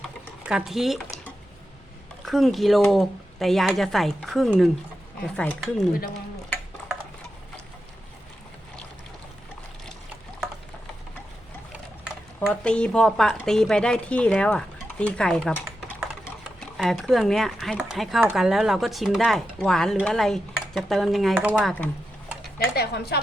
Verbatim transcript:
กะทิครึ่งกิโลแต่ยายจะใส่ครึ่งหนึ่งจะใส่ครึ่งหนึ่งพอตีพอปะตีไปได้ที่แล้วอ่ะตีไก่กับเครื่องเนี้ยให้ให้เข้ากันแล้วเราก็ชิมได้หวานหรืออะไรจะเติมยังไงก็ว่ากันแล้วแต่ความชอบ